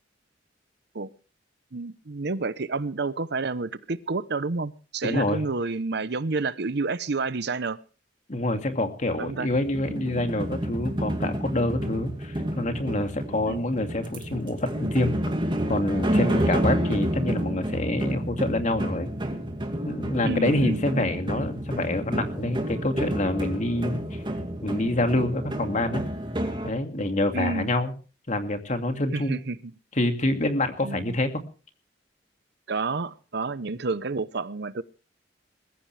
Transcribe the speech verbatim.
Ồ, ừm, nếu vậy thì ông đâu có phải là người trực tiếp code đâu, đúng không? Sẽ Đúng là cái rồi, người mà giống như là kiểu u ích u i designer, đúng rồi, sẽ có kiểu phải không ta? u ích u ích designer các thứ, có cả coder các thứ. Còn nói chung là sẽ có, mỗi người sẽ phụ trách một bộ phận riêng. Còn trên cả web thì tất nhiên là mọi người sẽ hỗ trợ lẫn nhau rồi. Làm cái đấy thì sẽ phải, nó sẽ phải nặng đến cái câu chuyện là mình đi mình đi giao lưu với các phòng ban đó. Đấy, để nhờ vả Ừm. nhau làm việc cho nó trơn tru. thì thì bên bạn có phải như thế không? Có, có những thường các bộ phận mà tôi